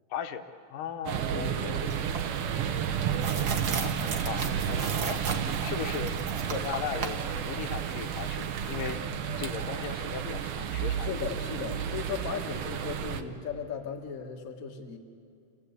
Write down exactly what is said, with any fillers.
滑雪啊，是不是在加拿大有实际上可以滑雪？因为这个冬天时间比较长，雪场。是的，是的。所以说滑雪这个是加拿大当地人来说就是一